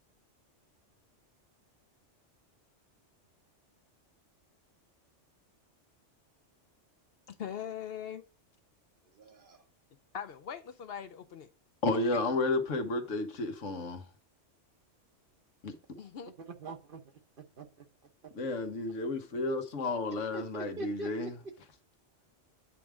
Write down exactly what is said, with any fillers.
Hey, I've been waiting for somebody to open it. Oh yeah, I'm ready to play birthday chick for him. Yeah, D J, we feel small last night, D J.